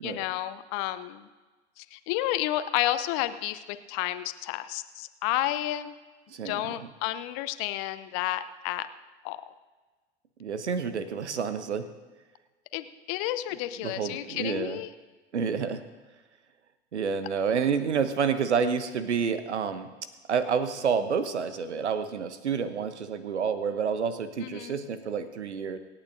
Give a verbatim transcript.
you Right. know? Um, and you know what you know what? I also had beef with timed tests. I Same don't here. understand that at all. Yeah, it seems ridiculous, honestly. It it is The ridiculous. Are you whole kidding yeah. me? Yeah. Yeah, no, and y you know, it's funny 'cause I used to be, um, I I was saw both sides of it. I was, you know, a student once, just like we all were, but I was also a teacher Mhm. assistant for, like, three years.